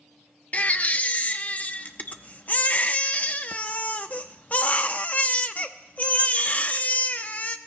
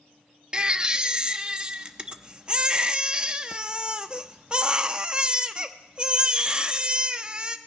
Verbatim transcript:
(no speech)